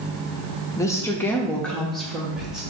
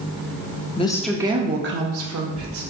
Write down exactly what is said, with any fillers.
Mister Gamble comes from